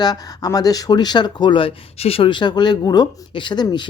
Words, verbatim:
আমাদের সরিষার খোল হয়, সেই সরিষার খোলের গুঁড়ো এর সাথে মিশিয়ে